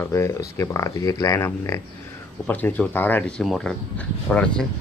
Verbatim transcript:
अब उसके बाद एक लाइन हमने ऊपर से नीचे उतारा है डीसी मोटर सोलर से।